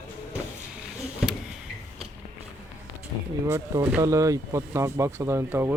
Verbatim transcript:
ಇವಾಗ ಟೋಟಲ್ ಇಪ್ಪತ್ನಾಲ್ಕು ಬಾಕ್ಸ್ ಅದಾವ ಇಂಥವು.